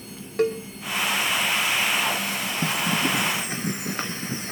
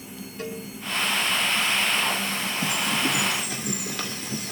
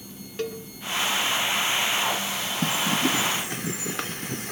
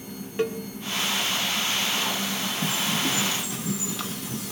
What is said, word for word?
(no speech)